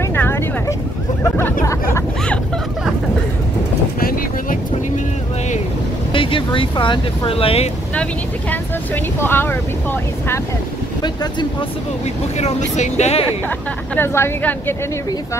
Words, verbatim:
Right now, anyway. Mandy, we're like twenty minutes late. They give refund if we're late. No, we need to cancel twenty-four hours before it's happened. But that's impossible. We book it on the same day. That's why we can't get any refund.